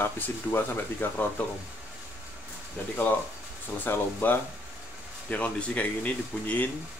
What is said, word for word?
habisin dua sampai tiga kerontong. Jadi kalau selesai lomba dia kondisi kayak gini, dibunyiin